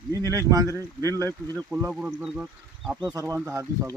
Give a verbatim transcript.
मी निलेश मांजरे, green life TV Kolhapur अंतर्गत आपलं सर्वांचं हार्दिक स्वागत.